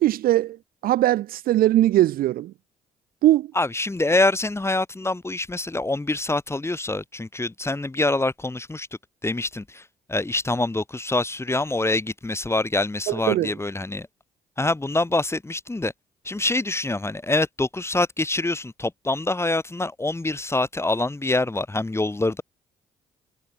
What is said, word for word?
İşte haber sitelerini geziyorum. Bu Abi şimdi eğer senin hayatından bu iş mesela on bir saat alıyorsa, çünkü seninle bir aralar konuşmuştuk, demiştin e, iş tamam dokuz saat sürüyor ama oraya gitmesi var gelmesi tabii var tabii. diye, böyle hani aha, bundan bahsetmiştin de şimdi şey düşünüyorum, hani evet dokuz saat geçiriyorsun, toplamda hayatından on bir saati alan bir yer var, hem yolları da